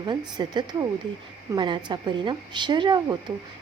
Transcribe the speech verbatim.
जीवन सतत होऊ दे. मनाचा परिणाम शरीरावर होतो.